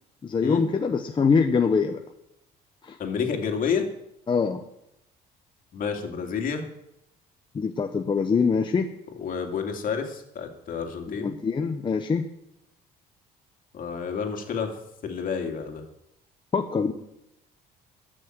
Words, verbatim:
زيهم امم كده بس في امريكا الجنوبيه بقى. امريكا الجنوبيه. اه. ماشي، برازيليا. دي بتاعت البرازيل ماشي. وبوينس ايرس بتاعت ارجنتين. ارجنتين ماشي. آه، يبقى المشكله في اللي باقي بقى ده. فكر.